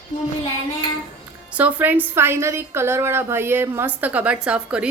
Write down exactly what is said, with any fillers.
Mummy લાઈને. So friends finally colour વાળા ભાઈએ મસ્ત કબાટ સાફ કરી